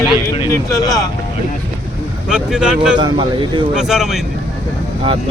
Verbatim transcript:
ఇట్లల్లా ప్రతి దాంట్లో ప్రసారమైంది.